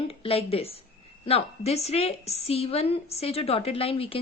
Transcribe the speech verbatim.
like this. Now this ray C one से जो dotted line we can